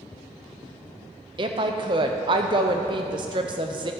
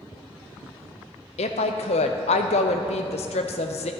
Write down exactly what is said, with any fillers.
If I could, I'd go and feed the strips of zinc.